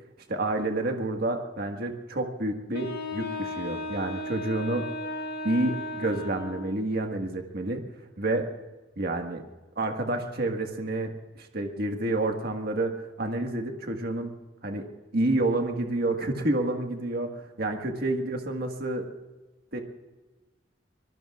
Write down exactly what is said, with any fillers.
İşte ailelere burada bence çok büyük bir yük düşüyor. Yani çocuğunu iyi gözlemlemeli, iyi analiz etmeli ve yani arkadaş çevresini, işte girdiği ortamları analiz edip çocuğunun hani iyi yola mı gidiyor, kötü yola mı gidiyor? Yani kötüye gidiyorsa nasıl de